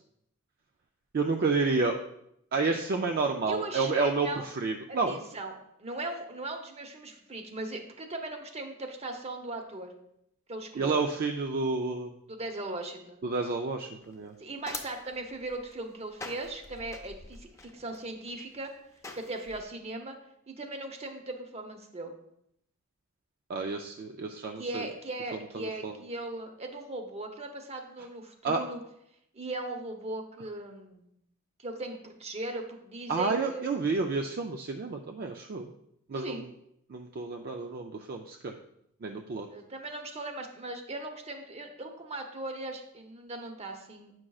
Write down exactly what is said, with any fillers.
Eu nunca diria, ah, este filme é Eu normal, é o, é o achei, meu não, preferido. Não, atenção, não é um, não é um dos meus filmes preferidos, mas eu- porque eu também não gostei muito da prestação do ator que ele ele é o escolheu, filho do, do Denzel Washington. do Denzel Washington, yeah. E mais tarde também fui ver outro filme que ele fez, que também é de fic- ficção científica, que até fui ao cinema, e também não gostei muito da performance dele. Ah, esse, esse já não Que é, sei que o é, filme que que estás a é falar. que ele é de um robô, aquilo é passado no, no Ah, futuro, e é um robô que, que ele tem que proteger, porque ah dizem eu, que eu vi, eu vi esse filme no cinema também, acho eu. Mas sim. não, não me estou a lembrar do nome do filme sequer, nem do plot. Eh, Também não me estou a lembrar, mas, mas eu não gostei muito. eu- Ele, como ator, eu acho que ainda não está assim.